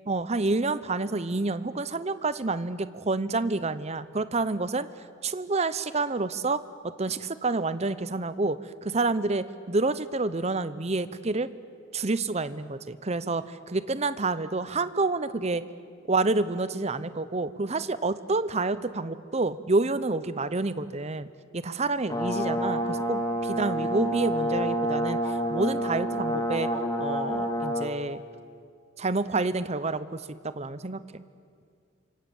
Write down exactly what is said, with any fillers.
어, 한 일 년 반에서 이 년 혹은 삼 년까지 맞는 게 권장 기간이야. 그렇다는 것은 충분한 시간으로서 어떤 식습관을 완전히 개선하고 그 사람들의 늘어질 대로 늘어난 위의 크기를 줄일 수가 있는 거지. 그래서 그게 끝난 다음에도 한꺼번에 그게 와르르 무너지진 않을 거고, 그리고 사실 어떤 다이어트 방법도 요요는 오기 마련이거든. 이게 다 사람의 의지잖아. 그래서 꼭 비단 위고비의 문제라기보다는 모든 다이어트 방법에 어 이제 잘못 관리된 결과라고 볼 수 있다고 나는 생각해.